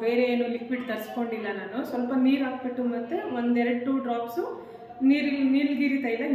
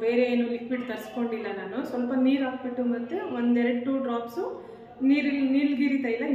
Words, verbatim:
ಬೇರೆ ಏನು ಲಿಕ್ವಿಡ್ ತರಿಸ್ಕೊಂಡಿಲ್ಲ ನಾನು. ಸ್ವಲ್ಪ ನೀರು ಹಾಕ್ಬಿಟ್ಟು ಮತ್ತೆ ಒಂದೆರಡು ಟೂ ಡ್ರಾಪ್ಸು ನೀರಿಲ್ ನೀಲಗಿರಿ ತೈಲ